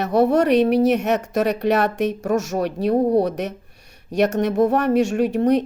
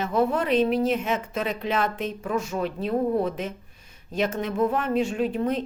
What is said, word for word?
Не говори мені, Гекторе клятий, про жодні угоди, як не бува між людьми